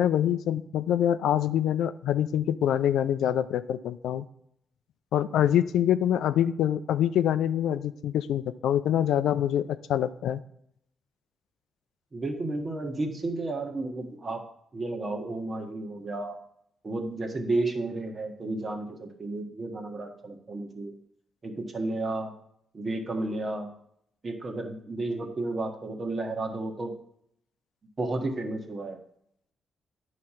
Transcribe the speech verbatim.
मैं वही सब मतलब यार, आज भी मैं ना हनी सिंह के पुराने गाने ज्यादा प्रेफर करता हूँ। और अरिजीत सिंह के तो मैं अभी के अभी के गाने भी मैं अरिजीत सिंह के सुन सकता हूँ, इतना ज्यादा मुझे अच्छा लगता है। बिल्कुल बिल्कुल, अरिजीत सिंह के यार मतलब आप ये लगाओ, ओ माही हो गया, वो जैसे देश मेरे है तेरी जान के सदके, ये ये गाना बड़ा अच्छा लगता है मुझे। एक छल्लिया, वे कमलिया, एक अगर देशभक्ति में बात करो तो लहरा दो तो बहुत ही फेमस हुआ है।